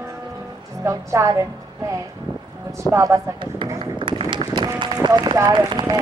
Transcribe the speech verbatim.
जिसका उच्चारण है कुछ बाबा सा करते हैं, उसका उच्चारण है